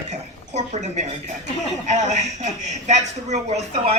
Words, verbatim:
Corporate America. Uh, that's the real world. So I